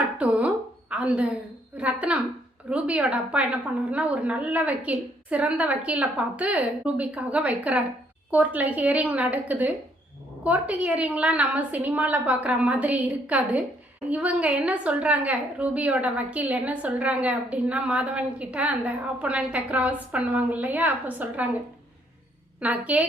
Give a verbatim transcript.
மட்டும் அந்த ரத்னம் ரூபியோட அப்பா என்ன பண்ணாருன்னா ஒரு நல்ல வக்கீல், சிறந்த வக்கீலை பார்த்து ரூபிக்காக வைக்கிறார். கோர்ட்டில் ஹியரிங் நடக்குது. கோர்ட்டு ஹியரிங்லாம் நம்ம சினிமாவில் பார்க்குற மாதிரி இருக்காது. இவங்க என்ன சொல்கிறாங்க, ரூபியோட வக்கீல் என்ன சொல்கிறாங்க அப்படின்னா, மாதவன் கிட்ட அந்த ஆப்போனண்ட்டை கிராஸ் பண்ணுவாங்க இல்லையா, அப்போ சொல்கிறாங்க, நான் கே